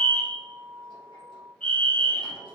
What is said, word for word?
(no speech)